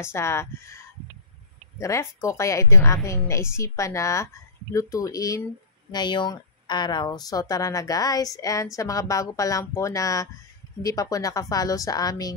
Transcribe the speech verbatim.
sa ref ko, kaya ito yung aking naisipan na lutuin ngayong araw. So tara na guys, and sa mga bago pa lang po na hindi pa po naka-follow sa aming